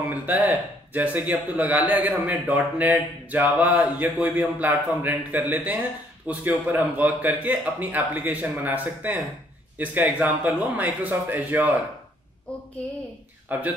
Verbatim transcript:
मिलता है। जैसे कि अब तो लगा ले, अगर हमें डॉट नेट, जावा या कोई भी हम प्लेटफॉर्म रेंट कर लेते हैं, उसके ऊपर हम वर्क करके अपनी एप्लीकेशन बना सकते हैं। इसका एग्जांपल हुआ माइक्रोसॉफ्ट एज्योर। ओके। अब जो